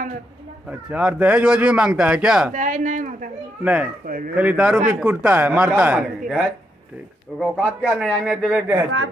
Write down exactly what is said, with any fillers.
अच्छा, और दहेज वोज भी मांगता है क्या? दहेज नहीं मांगता, नहीं, खाली दारू भी कुटता है, मारता है। ठीक, औकात क्या नहीं आने देवे दहेज।